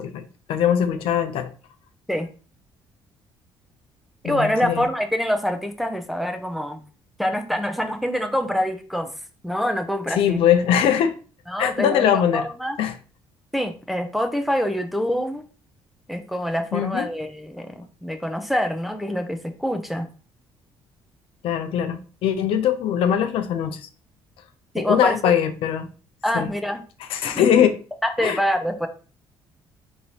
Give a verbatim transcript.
Lo hacíamos escuchar y tal. Sí. Y bueno, es la forma Este, que tienen los artistas de saber cómo ya no está, no, ya la gente no compra discos, ¿no? No compra sí, así, pues. ¿no? Entonces ¿Dónde la lo vamos a única poner? forma, sí, eh, Spotify o YouTube es como la forma Ujú. de, de conocer, ¿no? ¿Qué es lo que se escucha? Claro, claro. Y en YouTube lo malo es los anuncios. Sí, vos Una vez parece. pagué, pero Ah, sí. mira, dejaste de pagar después.